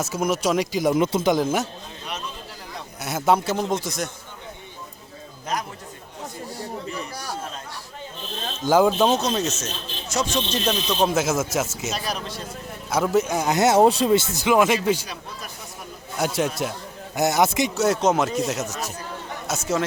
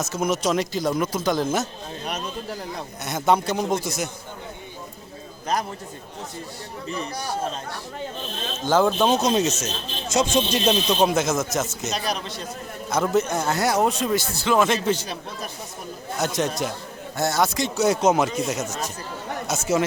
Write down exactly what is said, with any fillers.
আজকে মনে হচ্ছে অনেকটি লাউ, নতুন ডালের না? হ্যাঁ, দাম কেমন বলতেছে? লাউয়ের দামও কমে গেছে, সব সবজির দামই তো কম দেখা যাচ্ছে আজকে। আরো হ্যাঁ অবশ্যই বেশি ছিল, অনেক বেশি। আচ্ছা আচ্ছা, আজকেই কম আর কি দেখা যাচ্ছে আজকে অনেক।